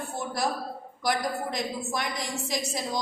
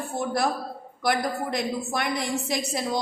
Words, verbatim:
food, the cut the food and to find the insects and